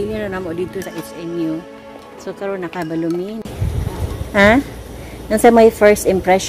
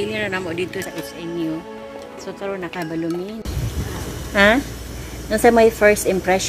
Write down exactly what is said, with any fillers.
Ini na namo dito sa H N U. So karon nakabalumi. Ha? Nasa my first impression